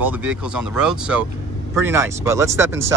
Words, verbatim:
all the vehicles on the road, so pretty nice. But let's step inside.